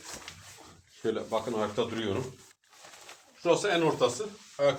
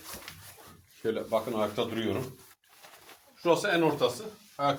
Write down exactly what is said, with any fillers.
Şöyle bakın ayakta duruyorum. Şurası en ortası. Ayak